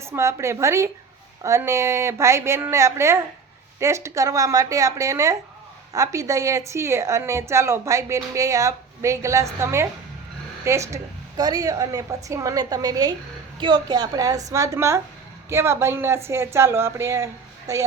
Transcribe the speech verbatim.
ગ્લાસમાં આપણે ભરી અને ભાઈ બહેનને આપણે ટેસ્ટ કરવા માટે આપણે એને આપી દઈએ છીએ। અને ચાલો ભાઈ બહેન બે આ બે ગ્લાસ તમે ટેસ્ટ કરી અને પછી મને તમે બે કહો કે આપણે આ સ્વાદમાં કેવા બન્યા છે। ચાલો આપણે તૈયાર